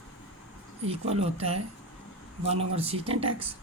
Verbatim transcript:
Equal होता है one over secant x.